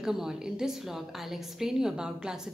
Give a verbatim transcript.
Welcome all. In this vlog, I'll explain you about classification